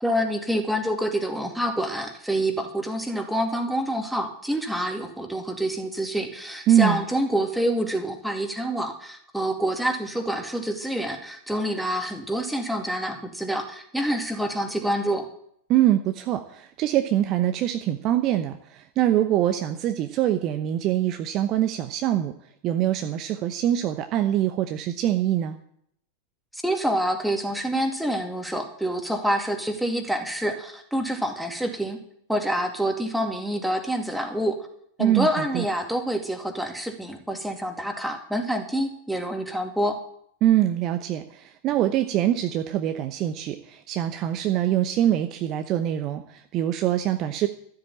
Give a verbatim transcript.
呃，你可以关注各地的文化馆、非遗保护中心的官方公众号，经常啊有活动和最新资讯。嗯，像中国非物质文化遗产网和国家图书馆数字资源整理了啊很多线上展览和资料，也很适合长期关注。嗯，不错，这些平台呢确实挺方便的。那如果我想自己做一点民间艺术相关的小项目，有没有什么适合新手的案例或者是建议呢？新手啊，可以从身边资源入手，比如策划社区非遗展示、录制访谈视频，或者啊做地方民意的电子栏目。很多嗯，好的。案例啊都会结合短视频或线上打卡，门槛低，也容易传播。嗯，了解。那我对剪纸就特别感兴趣，想尝试呢用新媒体来做内容，比如说像短视